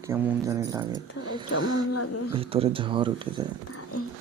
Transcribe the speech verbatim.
কেমন জানি লাগে, কেমন লাগে, ভিতরে ঝড় উঠে যায়।